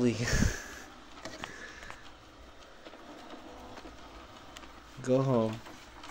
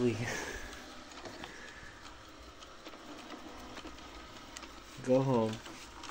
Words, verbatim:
Go home.